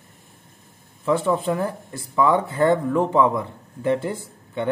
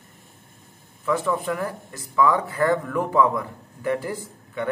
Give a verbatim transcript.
first option है spark have low power, that is